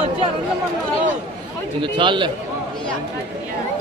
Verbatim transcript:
ఇంకా చాలే.